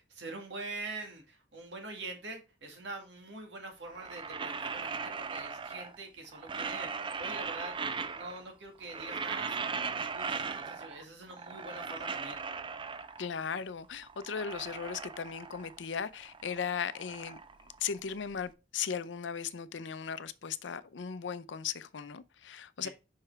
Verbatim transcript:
Ser un buen un buen oyente es una muy buena forma de de conectar con la gente, porque es gente que solo quiere: "Oye, la verdad, no no quiero que digas nada, solo me escuches". Entonces, esa es una muy buena forma también. Claro, otro de los errores que también cometía era, eh, sentirme mal si alguna vez no tenía una respuesta, un buen consejo, ¿no? O sea, Sí.